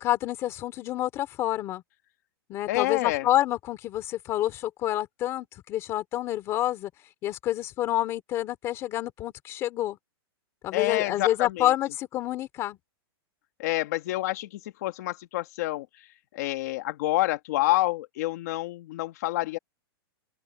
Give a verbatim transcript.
tocado nesse assunto de uma outra forma, né, talvez a É. forma com que você falou chocou ela tanto, que deixou ela tão nervosa, e as coisas foram aumentando até chegar no ponto que chegou. Talvez, É, às vezes, a forma de exatamente. se comunicar. É, mas eu acho que se fosse uma situação, eh, agora, atual, eu não não falaria